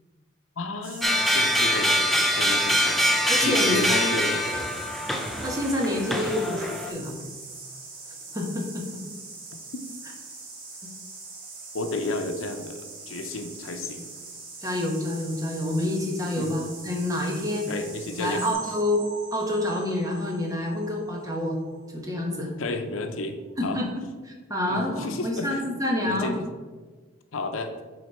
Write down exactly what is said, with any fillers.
啊。而且你看，他现在年纪都六十岁了。我得要有这样的决心才行。加油，加油，加油！我们一起加油吧！等哪一天来澳洲，澳洲找你，然后你来温哥华找我，就这样子。可以，没问题。好，好，我们下次再聊。好的。